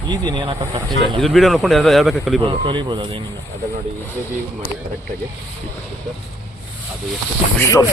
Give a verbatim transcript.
ಈಸಿನೇ ಏನಕ್ಕ ಕಷ್ಟ ಇಲ್ಲ. ಇದು ವಿಡಿಯೋ ನೋಡ್ಕೊಂಡು ಯಾರು ಯಾರು ಬೇಕಾದ್ರೆ ಕಲಿಬೋದು ಕಲಿಬೋದು ಅದೇನಿಲ್ಲ. ಅದನ್ನ ನೋಡಿ ಈಸಿ ಮಾಡಿ ಕರೆಕ್ಟಾಗಿ ಅದು ಎಷ್ಟು